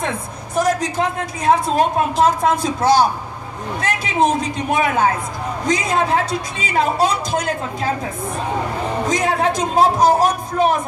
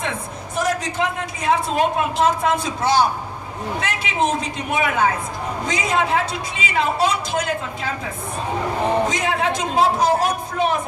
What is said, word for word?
so that we constantly have to walk from Parktown to Brom, thinking we will be demoralized. We have had to clean our own toilets on campus. We have had to mop our own floors